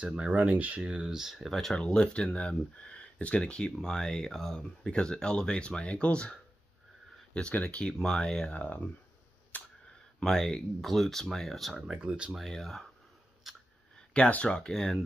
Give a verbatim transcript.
in my running shoes, if I try to lift in them, it's going to keep my, um, because it elevates my ankles, it's going to keep my, um, my glutes, my, sorry, my glutes, my uh, gastroc and